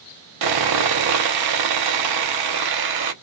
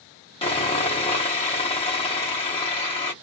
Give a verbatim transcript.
(no speech)